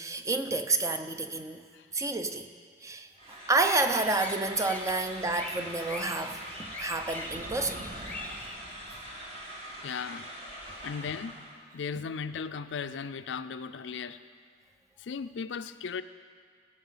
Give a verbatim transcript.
intakes can be taken seriously. I have had arguments online that would never have happened in person. Yeah. And then there's the mental comparison we talked about earlier. Seeing people's security